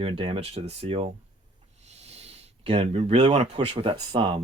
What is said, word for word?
Doing damage to the seal. Again, we really want to push with that thumb.